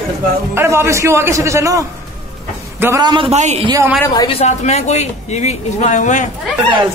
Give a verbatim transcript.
अरे वापस क्यों आके सीधे चलो, घबरा मत भाई। ये हमारे भाई भी साथ में है कोई, ये भी इसमें आए हुए हैं।